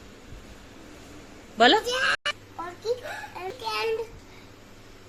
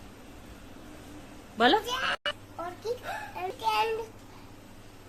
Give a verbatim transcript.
বলো